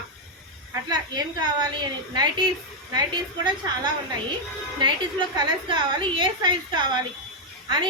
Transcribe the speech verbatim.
అట్లా ఏం కావాలి అని నైటీస్ నైటీస్ కూడా చాలా ఉన్నాయి. నైటీస్లో కలర్స్ కావాలి, ఏ సైజ్ కావాలి అని